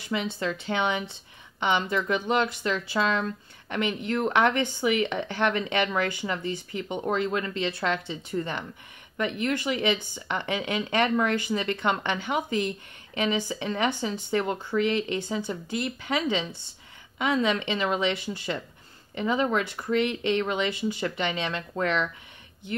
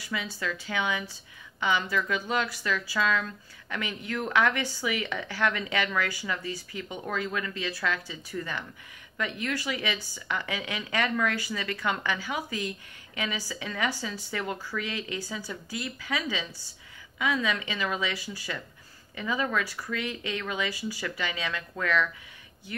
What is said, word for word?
their talent, um, their good looks, their charm. I mean, you obviously have an admiration of these people, or you wouldn't be attracted to them. But usually it's uh, an, an admiration that become unhealthy, and is, in essence, they will create a sense of dependence on them in the relationship. In other words, create a relationship dynamic where you